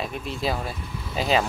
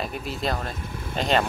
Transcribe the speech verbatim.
cái video đây, cái hẻm